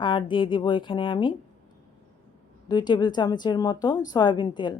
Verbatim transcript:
আর দিয়ে দিব এখানে আমি দুই টেবিল চামচের মতো সয়াবিন তেল।